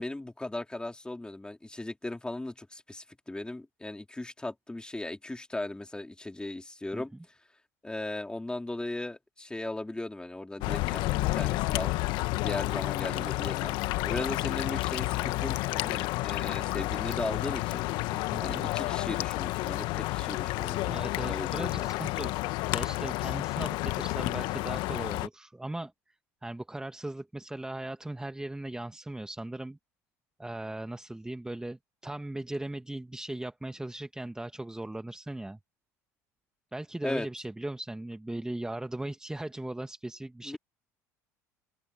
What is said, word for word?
Benim bu kadar kararsız olmuyordum. Ben içeceklerim falan da çok spesifikti benim. Yani iki üç tatlı bir şey. Ya iki üç tane mesela içeceği Hı istiyorum. hı. Ee, ondan dolayı şey alabiliyordum yani oradan direkt yani bir tanesini al. Diğer zaman geldiğinde diyordum. Biraz da senin en büyük senin sıkıntın yani, e, sevgilini de aldığın için hani iki kişiyi düşünüyorsun. Yani tek kişiyi düşünüyorsun. Evet evet biraz Alabileceğin. sıkıntı. Ya işte kendisini alıp getirsen belki daha kolay olur. Ama yani bu kararsızlık mesela hayatımın her yerine yansımıyor. Sanırım eee, nasıl diyeyim böyle tam beceremediğin bir şey yapmaya çalışırken daha çok zorlanırsın ya. Belki de öyle bir Evet. şey biliyor musun? Hani böyle yardıma ihtiyacım olan spesifik bir şey.